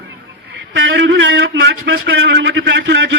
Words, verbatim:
প্যারারিভিউ নায়ক March pass করার অনুমতি প্রার্থনার